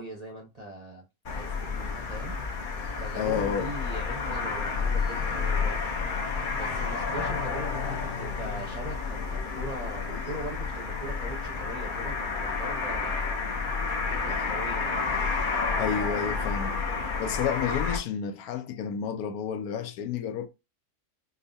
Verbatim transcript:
هي زي ما انت عايز تكون فاهم. فغالبا اه في عدنا وحاجة تانية بس السكواش كمان بتبقى شبك، كورة والكورة برضه بتبقى كورة كاوتش قوية كده، فالضربة بتبقى قوية. ايوه ايوه فاهم. بس لا ما اظنش ان في حالتي كان المضرب هو اللي وحش، لاني جربت